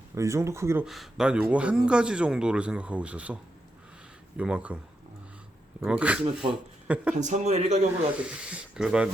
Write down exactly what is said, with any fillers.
이 정도 크기로 난 요거 한 가지 정도를 생각하고 있었어. 요만큼. 요만큼. 그렇게 했으면 더 한 삼분의 일 가격으로 나왔겠다. 그래 난